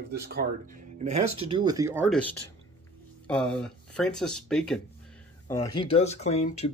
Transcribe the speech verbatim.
of this card, and it has to do with the artist uh, Francis Bacon. Uh, he does claim to